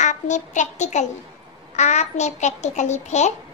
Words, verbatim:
आपने प्रैक्टिकली आपने प्रैक्टिकली फिर